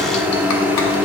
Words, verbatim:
(no speech)